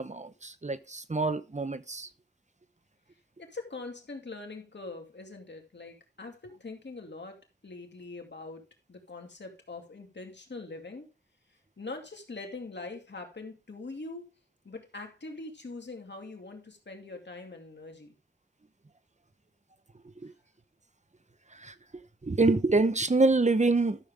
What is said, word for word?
amounts, like small moments. It's a constant learning curve, isn't it? Like, I've been thinking a lot lately about the concept of intentional living, not just letting life happen to you, but actively choosing how you want to spend your time and energy. Intentional living.